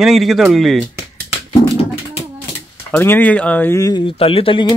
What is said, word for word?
ഇങ്ങനെ ഇരിക്കത്തേ ഉള്ളൂ. അതിങ്ങനെ ഈ തല്ലി തല്ലി